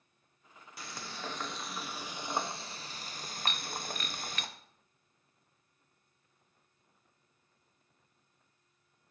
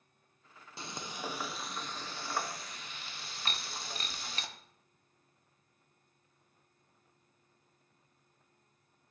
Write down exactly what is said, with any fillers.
(no speech)